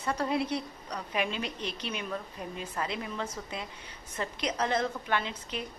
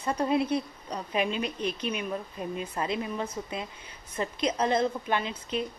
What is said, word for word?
ऐसा तो है नहीं कि फैमिली में एक ही मेंबर, फैमिली में सारे मेंबर्स होते हैं, सबके अलग अलग प्लैनेट्स के